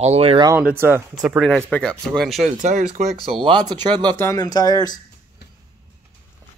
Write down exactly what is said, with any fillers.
all the way around, it's a, it's a pretty nice pickup. So go ahead and show you the tires quick. So lots of tread left on them tires.